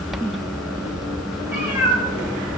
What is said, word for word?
(no speech)